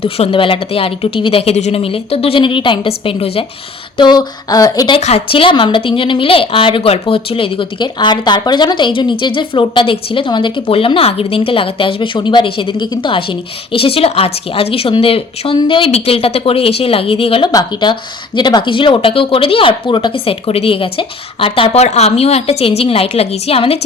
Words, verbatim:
সন্ধ্যাবেলাটাতে আর একটু টিভি দেখে দুজনে মিলে, তো দুজনেরই টাইমটা স্পেন্ড হয়ে যায়। তো এটাই খাচ্ছিলাম আমরা তিনজনে মিলে আর গল্প হচ্ছিল এদিক ওদিকের। আর তারপরে জানো তো এই যে নিচের যে ফ্লোরটা দেখছিলে তোমাদেরকে বললাম না আগের দিনকে লাগাতে আসবে শনিবারে, সেদিনকে কিন্তু আসেনি, এসেছিলো আজকে। আজকে সন্ধে সন্ধে ওই বিকেলটাতে করে এসে লাগিয়ে দিয়ে গেল, বাকিটা যেটা বাকি ছিল ওটাকেও করে দিয়ে আর পুরোটাকে সেট করে দিয়ে গেছে। আর তারপর আমিও একটা চেঞ্জিং লাইট লাগিয়েছি। আমাদের